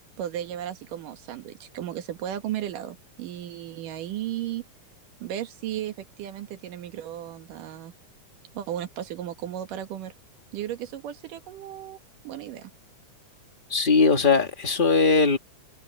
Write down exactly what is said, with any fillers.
podré llevar así como sándwich, como que se pueda comer helado. Y ahí ver si efectivamente tiene microondas o un espacio como cómodo para comer. Yo creo que eso igual sería como buena idea. Sí, o sea, eso es